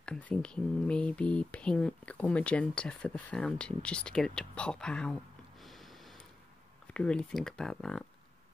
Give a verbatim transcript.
I'm thinking maybe pink or magenta for the fountain, just to get it to pop out. I have to really think about that.